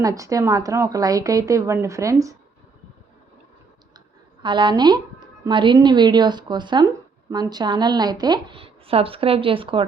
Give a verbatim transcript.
నచ్చితే మాత్రం ఒక లైక్ అయితే ఇవ్వండి ఫ్రెండ్స్. అలానే మరిన్ని వీడియోస్ కోసం మన ఛానల్ని అయితే సబ్స్క్రైబ్ చేసుకోవడం